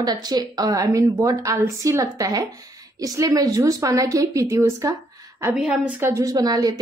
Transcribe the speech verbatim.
बहुत अच्छे I mean बहुत आलसी लगता है, इसलिए मैं जूस बना के ही पीती हूँ उसका। अभी हम इसका जूस बना लेते हैं।